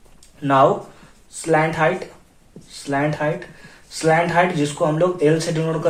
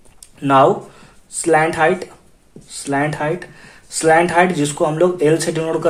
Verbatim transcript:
now slant height, slant height, slant height जिसको हम लोग एल से डिनोट